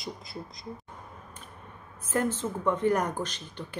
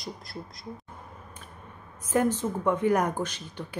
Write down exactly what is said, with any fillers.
Sup, sup, sup. Szemzugba világosítok